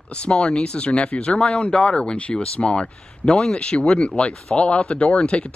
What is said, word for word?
smaller nieces or nephews, or my own daughter when she was smaller, knowing that she wouldn't like fall out the door and take a